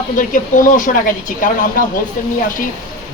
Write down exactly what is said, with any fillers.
আপনাদেরকে পনেরোশো টাকা দিচ্ছি, কারণ আমরা হোলসেল নিয়ে আসি